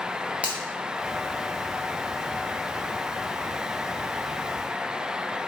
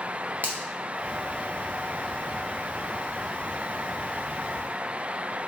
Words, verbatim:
(no speech)